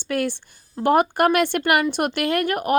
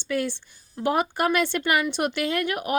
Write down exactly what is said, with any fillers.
Space. बहुत कम ऐसे plants होते हैं जो